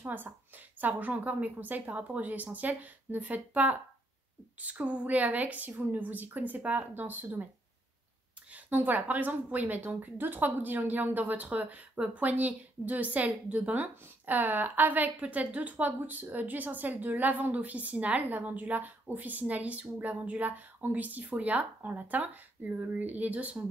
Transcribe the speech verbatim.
à ça. Ça rejoint encore mes conseils par rapport aux huiles essentielles. Ne faites pas ce que vous voulez avec si vous ne vous y connaissez pas dans ce domaine. Donc voilà, par exemple, vous pourriez mettre donc deux trois gouttes d'ylang-ylang dans votre euh, poignée de sel de bain, euh, avec peut-être deux trois gouttes euh, d'huile essentielle de lavande officinale, lavandula officinalis ou lavandula angustifolia en latin, le, les deux sont